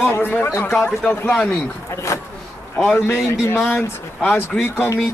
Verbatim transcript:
government and capital planning. Our main demands as Greek committee